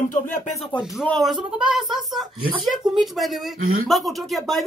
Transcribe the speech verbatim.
Mtoblia pesa kwa draw. Unasema kwamba sasa, asiye commit by the way. Mbako utoke by the